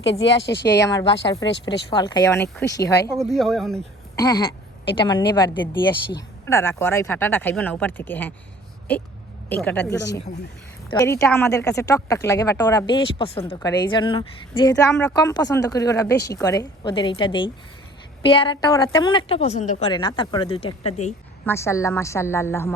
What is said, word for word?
যে আসে সে আমার বাসার ফ্রেশ ফ্রেশ ফল খাই অনেক খুশি হয়। হ্যাঁ হ্যাঁ এটা আমার নেবারদের দিয়ে আসি। রাখো আর ওই ফাটাটা খাইবো না উপর থেকে। হ্যাঁ এই এই কটা দিচ্ছি। তো এরিটা আমাদের কাছে টকটক লাগে বাট ওরা বেশ পছন্দ করে, এই জন্য যেহেতু আমরা কম পছন্দ করি ওরা বেশি করে, ওদের এইটা দেই। পেয়ারাটা ওরা তেমন একটা পছন্দ করে না, তারপরে দুইটা একটা দেই। মাশাল্লাহ মাশাল্লাহ আল্লাহ